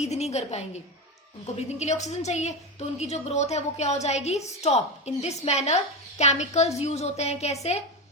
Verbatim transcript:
Breathe नहीं कर पाएंगे, उनको ब्रीदिंग के लिए ऑक्सीजन चाहिए, तो उनकी जो ग्रोथ है वो क्या हो जाएगी, stop. In this manner chemicals use होते हैं कैसे,